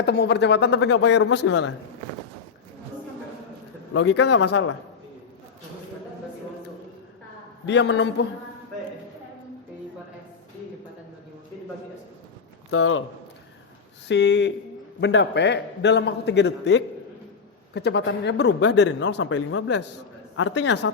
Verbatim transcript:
ketemu percepatan tapi nggak pakai rumus gimana? Logika nggak masalah. Dia menempuh. Betul. Si benda P dalam waktu tiga detik kecepatannya berubah dari nol sampai lima belas. Artinya